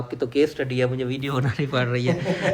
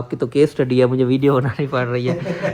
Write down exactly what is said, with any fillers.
बाकी तो case study है, मुझे वीडियो बनानी पड़ रही है।